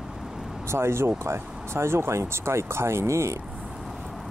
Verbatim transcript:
最上階最上階に近い階に